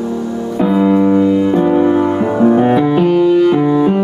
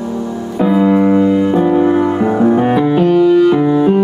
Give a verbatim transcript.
(no speech)